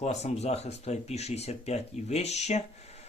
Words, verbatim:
класом захисту ай пі шістдесят п'ять і вище.